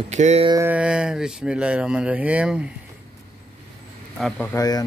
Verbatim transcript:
Oke, bismillahirrahmanirrahim. Apakah yang